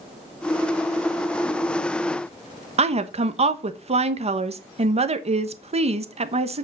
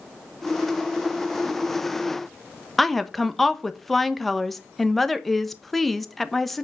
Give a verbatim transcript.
I have come off with flying colors, and Mother is pleased at my success.